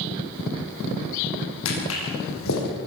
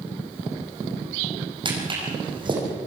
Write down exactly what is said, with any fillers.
(no speech)